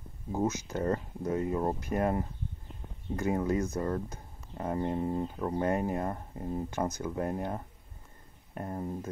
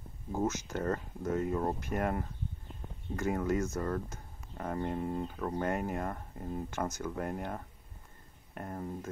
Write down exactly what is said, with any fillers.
Guster, the European green lizard. I'm in Romania, in Transylvania, and